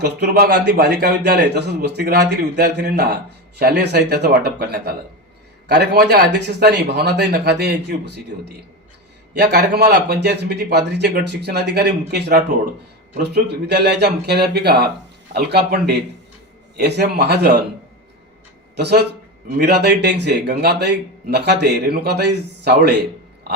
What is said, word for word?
कस्तुरबा गांधी बालिका विद्यालय तसंच वसतिगृहातील विद्यार्थिनींना शालेय साहित्याचं वाटप करण्यात आलं। कार्यक्रमाच्या अध्यक्षस्थानी भावनाताई नखाते यांची उपस्थिती होती। या कार्यक्रमाला पंचायत समिती पाथरीचे गट शिक्षणाधिकारी मुकेश राठोड, प्रस्तुत विद्यालयाच्या मुख्याध्यापिका अलका पंडित, एस एम महाजन तसंच मीराताई टेंगसे, गंगाताई नखाते, रेणुकाताई सावळे